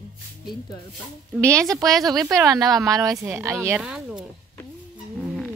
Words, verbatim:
Bien se puede subir, pero andaba malo ese andaba ayer. Malo.